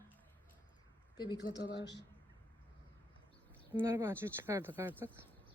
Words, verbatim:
Bebek latalar. Bunları bahçeye çıkardık artık.